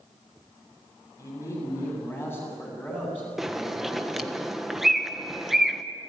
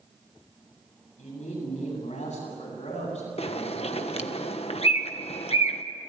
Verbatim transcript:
You need me to wrestle for grubs.